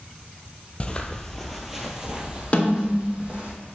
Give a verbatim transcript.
(no speech)